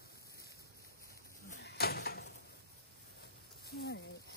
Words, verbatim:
All right.